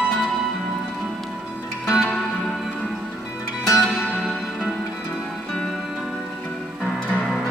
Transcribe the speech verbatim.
(no speech)